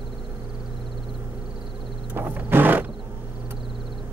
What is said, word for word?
(no speech)